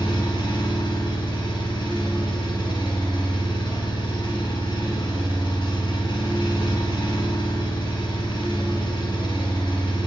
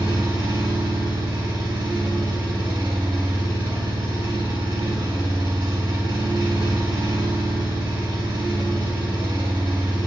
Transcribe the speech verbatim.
(no speech)